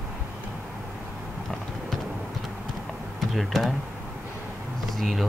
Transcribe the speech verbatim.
return zero